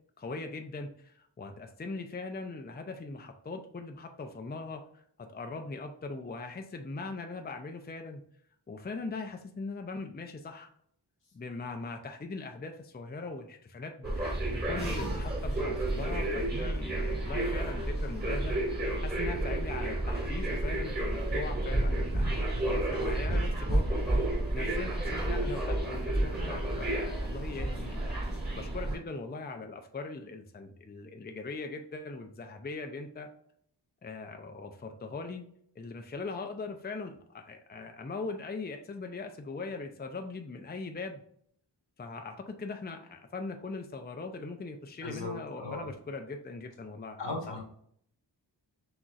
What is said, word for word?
قوية جدًا، وهتقسّم لي فعلًا هدفي لمحطات، كل محطة أوصل لها هتقرّبني أكتر، وهاحس بمعنى اللي أنا باعمله فعلًا، وفعلًا ده هيحسسني إن أنا باعمل ماشي صح، ب مع مع تحديد الأهداف الصغيرة والاحتفالات بكل محطة باوصل لها، فدي والله فعلًا فكرة ممتازة، حاسس إنها هتساعدني على التحفيز وفعلًا الموضوع فعلًا هيبقى كويس أوي، وهيريّح نفسي برضه نفسيًا، حسيت إن أنا خدت النصيحة بتاعتك والله يعني باشكرك جدًا والله على الأفكار ال السل ال الإيجابية جدًا والذهبية اللي أنت آآ وفّرتها لي، اللي من خلالها هاقدر فعلًا أ أموِّت أي إحساس باليأس جوايا بيتسرب لي من أي باب، فأعتقد كده إحنا قفلنا كل الثغرات اللي ممكن يخش لي منها، بالضبط و فأنا آه. باشكرك جدًا، جدًا والله على النصايح عفوًا. دي.